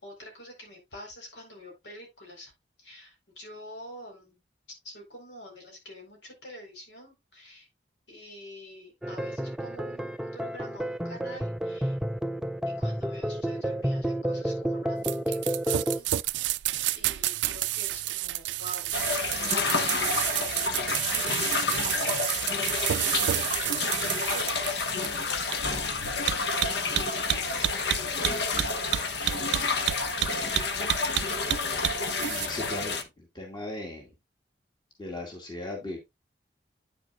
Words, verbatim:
Otra cosa que me pasa es cuando veo películas. Yo soy como de las que ve mucho televisión y a veces pongo un programa o un canal y cuando veo estoy dormida, hay cosas como random que me pasan y creo que es como, wow, Sí, claro, el tema de, de la sociedad, de,